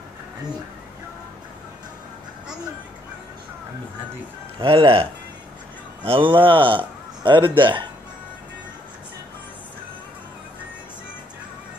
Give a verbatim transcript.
عني عمي هديك. هلا الله اردح.